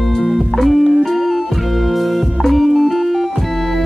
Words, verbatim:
(no speech)